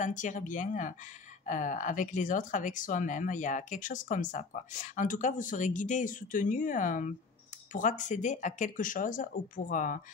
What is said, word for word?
sentir bien euh, avec les autres, avec soi-même. Il y a quelque chose comme ça, quoi. En tout cas, vous serez guidé et soutenu euh, pour accéder à quelque chose ou pour, euh,